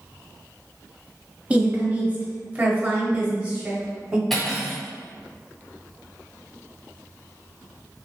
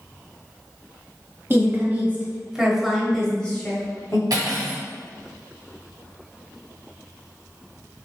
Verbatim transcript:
You come east for a flying business trip.